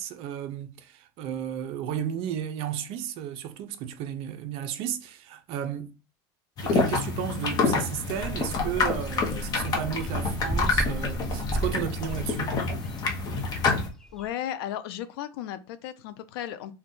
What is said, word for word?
euh, euh, au Royaume-Uni et, et en Suisse, euh, surtout, parce que tu connais bien la Suisse. Euh, Qu'est-ce que tu penses de, de ces systèmes? Est-ce que euh, est-ce qu'ils sont pas mieux que la France? euh, C'est quoi ton opinion là-dessus? Ouais, alors je crois qu'on a peut-être à peu près, le- en-